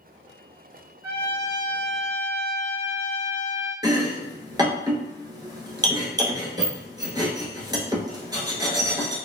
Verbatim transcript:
(no speech)